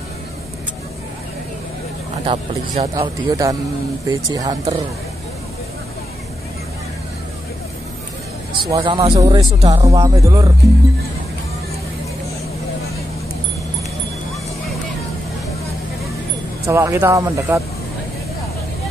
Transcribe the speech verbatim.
Ada perizat audio dan B J Hunter. Suasana sore sudah ramai dulur. Coba kita mendekat